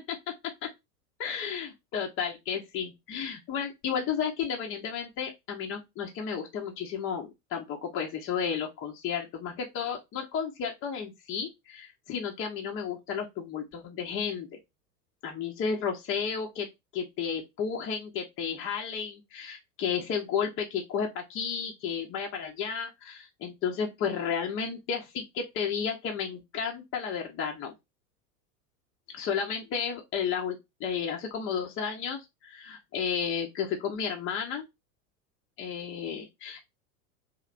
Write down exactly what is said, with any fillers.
Total que sí. Bueno, igual tú sabes que independientemente, a mí no, no es que me guste muchísimo tampoco pues eso de los conciertos, más que todo, no el concierto en sí, sino que a mí no me gustan los tumultos de gente. A mí ese roceo, que, que te empujen, que te jalen, que ese golpe que coge para aquí, que vaya para allá. Entonces, pues realmente así que te diga que me encanta, la verdad, no. Solamente eh, la ul- eh, hace como dos años eh, que fui con mi hermana, eh,